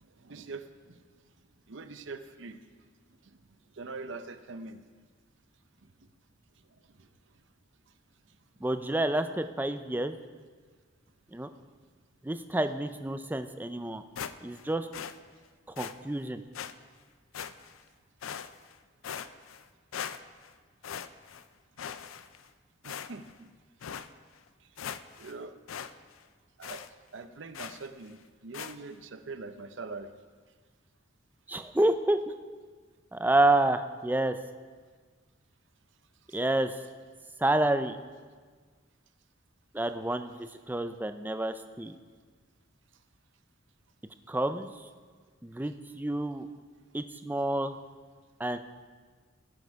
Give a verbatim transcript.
This year, the way this year flew, January lasted ten minutes. But July lasted five years. You know, this type makes no sense anymore. It's just confusing. Yeah. I, I blinked and suddenly the whole year disappeared like my salary. Ah, yes, yes, salary. That one visitors that never stay. It comes, greets you, eats small, and